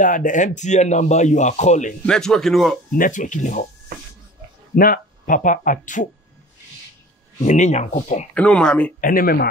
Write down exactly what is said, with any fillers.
The M T N number you are calling. Network in ho. Network in ho. Na papa atu. Mene nyankopon. Eno mami. Ene me